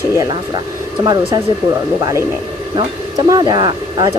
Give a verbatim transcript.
ဖြစ်ရလားဆိုတာကျမတို့ဆန်းစစ်ဖို့တော့လိုပါလိမ့်မယ်နော်ကျမက